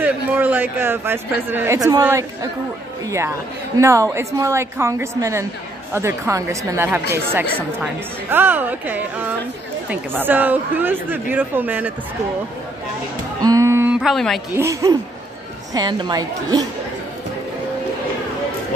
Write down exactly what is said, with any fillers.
Is it more like a vice president? It's president? more like, a, yeah. No, it's more like congressmen and other congressmen that have gay sex sometimes. Oh, okay. Um, Think about so that. So, who is the beautiful man at the school? Mm, probably Mikey. Panda Mikey.